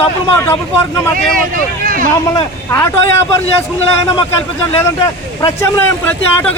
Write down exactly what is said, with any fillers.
డబ్బులు మా డబ్బులు పోరుతున్నాం, మాకు ఏమవుతుంది? మమ్మల్ని ఆటో వ్యాపారం చేసుకునేలాగా మాకు కల్పించండి, లేదంటే ప్రత్యామ్నాయం ప్రతి ఆటో